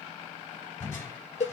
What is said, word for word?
(no speech)